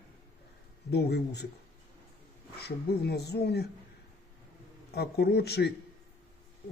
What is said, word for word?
довгий вусик, щоб був у нас ззовні, а коротший